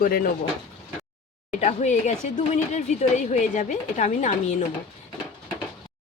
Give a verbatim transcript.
করে নেব। এটা হয়ে গেছে, দু মিনিটের ভিতরেই হয়ে যাবে। এটা আমি নামিয়ে নেব।